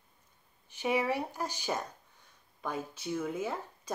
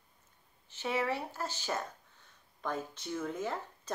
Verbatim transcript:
Sharing a Shell by Julia